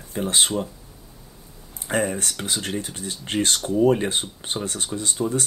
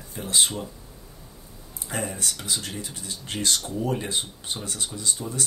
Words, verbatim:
pela sua, é, pelo seu direito de, de escolha, sobre essas coisas todas.